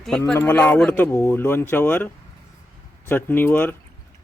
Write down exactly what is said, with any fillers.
पण मला आवडतं भाऊ लोणच्यावर, चटणीवर